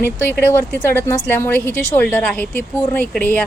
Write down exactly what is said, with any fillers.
आणि तो इकडे वरती चढत नसल्यामुळे ही जी शोल्डर आहे ती पूर्ण इकडे या